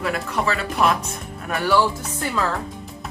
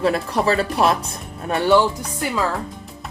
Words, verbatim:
I'm going to cover the pot and allow it to simmer